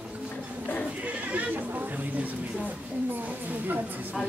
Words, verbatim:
Can we do some music?